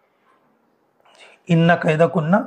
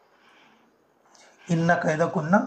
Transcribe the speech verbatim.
ఇన్న కైదకున్న